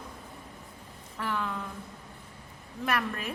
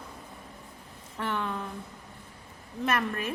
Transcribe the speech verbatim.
uh, membrane